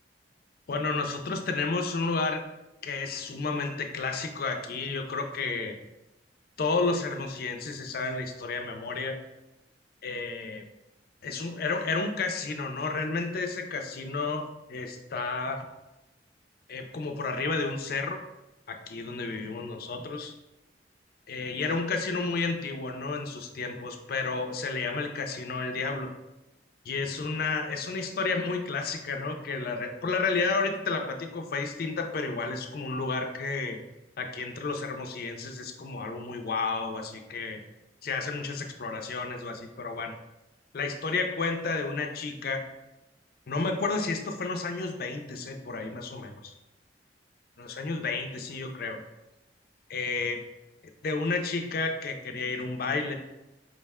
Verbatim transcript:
Bueno, nosotros tenemos un lugar que es sumamente clásico aquí. Yo creo que todos los hermosillenses se saben la historia de memoria. Eh, es un, era, era un casino, ¿no? Realmente ese casino está eh, como por arriba de un cerro, aquí donde vivimos nosotros. Eh, y era un casino muy antiguo, ¿no? En sus tiempos, pero se le llama el Casino del Diablo. Y es una, es una historia muy clásica, ¿no? Que la, re- por la realidad ahorita te la platico, fue distinta, pero igual es como un lugar que aquí entre los hermosillenses es como algo muy guau, así que se hacen muchas exploraciones o así, pero bueno. La historia cuenta de una chica, no me acuerdo si esto fue en los años veinte, ¿eh? Por ahí más o menos. En los años veinte, sí, yo creo. Eh, de una chica que quería ir a un baile.